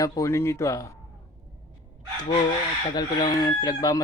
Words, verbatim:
po ninyo ito ah. Ito po, tagal ko lang pinagbama